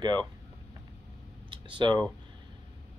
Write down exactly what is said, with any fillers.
go. So